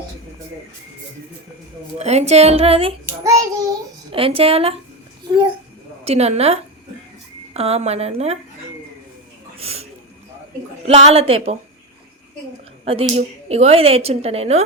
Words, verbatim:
ఏం చేయాలరా అది? ఏం చేయాలా? తినన్నా మనన్నా లాల తేపో అది ఇగో ఇది వేచుంటా నేను.